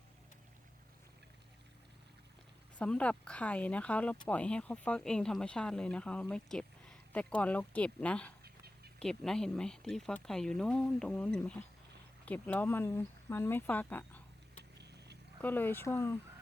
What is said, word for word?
สำหรับไข่นะคะเราปล่อยให้เขาฟักเองธรรมชาติเลยนะคะเราไม่เก็บแต่ก่อนเราเก็บนะเก็บนะเห็นไหมที่ฟักไข่อยู่นู้นตรงนู้นเห็นไหมคะเก็บแล้วมันมันไม่ฟักอ่ะก็เลยช่วง